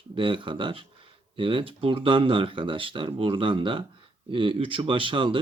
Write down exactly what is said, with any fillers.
D'ye kadar. Evet buradan da arkadaşlar buradan da üçü başa aldık.